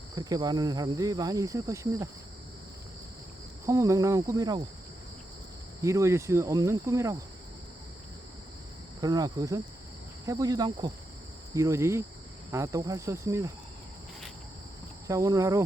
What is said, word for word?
그렇게 많은 사람들이 많이 있을 것입니다. 허무맹랑한 꿈이라고, 이루어질 수 없는 꿈이라고. 그러나 그것은 해보지도 않고 이루어지지 않았다고 할 수 없습니다. 자, 오늘 하루